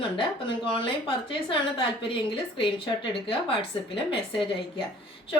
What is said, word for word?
അപ്പോൾ നിങ്ങൾക്ക് online purchase ആണ് താല്പര്യമെങ്കിൽ സ്ക്രീൻഷോട്ട് എടുക്കുക, വാട്സപ്പിൽ മെസ്സേജ് അയയ്ക്കുക.